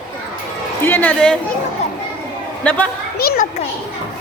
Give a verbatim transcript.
இது என்னது? டப்பா